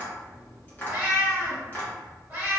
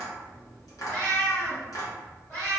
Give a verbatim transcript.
(no speech)